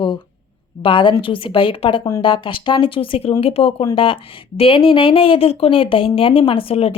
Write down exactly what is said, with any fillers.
బాధను చూసి బయటపడకుండా, కష్టాన్ని చూసి కృంగిపోకుండా, దేనినైనా ఎదుర్కొనే ధైర్యాన్ని మనసులో